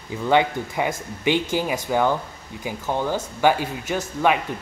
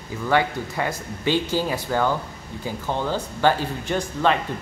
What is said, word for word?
If you like to test baking as well, you can call us. But if you just like to